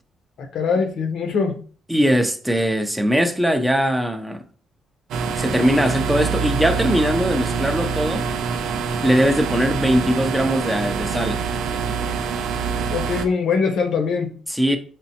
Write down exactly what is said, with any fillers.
Ah, caray, sí es mucho. Y este se mezcla, ya se termina de hacer todo esto. Y ya terminando de mezclarlo todo, le debes de poner veintidós gramos de, de sal. Ok, un buen de sal también. Sí,